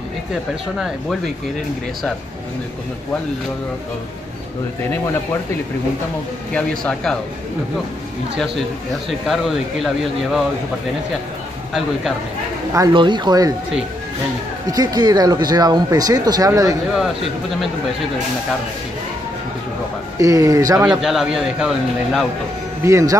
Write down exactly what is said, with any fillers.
Esta persona vuelve a querer ingresar, con lo cual lo, lo, lo detenemos en la puerta y le preguntamos qué había sacado. Uh-huh. Y se hace, hace cargo de que él había llevado en su pertenencia algo de carne. Ah, ¿lo dijo él? Sí, él dijo. ¿Y qué, qué era lo que llevaba? ¿Un peseto? ¿Se habla de que...? Llevaba, sí, supuestamente un peseto en la carne, sí, de su ropa. Eh, ya, la... ya la había dejado en el auto. Bien, ya